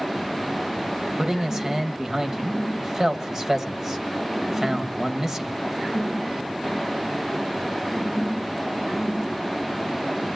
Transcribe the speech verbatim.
Putting his hand behind him, he felt his pheasants, and found one missing.